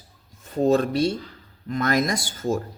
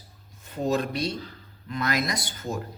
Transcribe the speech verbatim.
four b minus four.